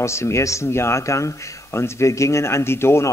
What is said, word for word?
aus dem ersten Jahrgang und wir gingen an die Donau.